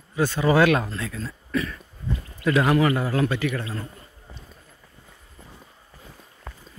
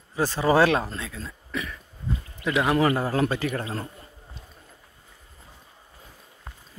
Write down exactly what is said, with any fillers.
റിസർവോയറിലാണ് വന്നേക്കുന്നത്. ഡാം കണ്ട വെള്ളം പറ്റി കിടക്കണം.